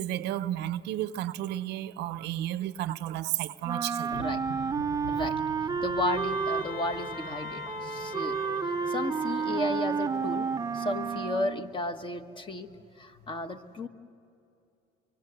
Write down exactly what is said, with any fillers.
whether humanity will control A I or A I will control us psychologically. Right, right. The world is uh, the world is divided. See, some see A I as a tool, some fear it as a threat. Uh, the truth